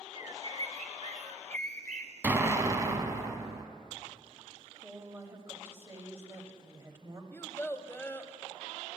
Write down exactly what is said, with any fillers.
All I have got to say is that we had more. You go, girl.